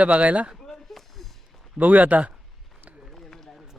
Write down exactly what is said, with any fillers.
बघायला बघूया आता.